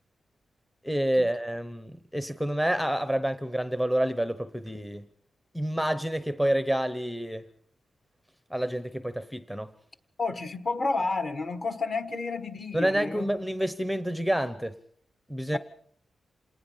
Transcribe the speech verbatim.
E, ehm, e secondo me a- avrebbe anche un grande valore a livello proprio di immagine che poi regali alla gente che poi ti affitta, no? Oh, ci si può provare, no? Non costa neanche l'ira di Non è Dio. neanche un, un investimento gigante. Bisogna